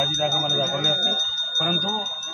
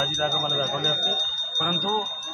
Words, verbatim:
माझी जागा मला दाखवली होती, परंतु